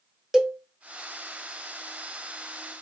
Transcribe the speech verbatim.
(no speech)